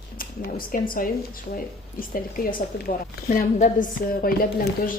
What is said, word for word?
o'sgan sayin shulay esdalikka yasatib boraman. Mana bunda biz oila bilan